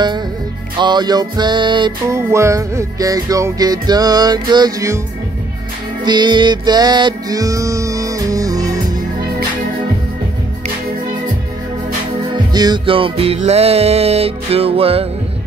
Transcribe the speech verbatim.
All your paperwork ain't gonna get done cause you did that dude. You gonna be late to work.